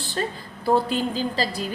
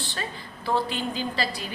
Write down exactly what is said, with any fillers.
से दो तीन दिन तक जीवित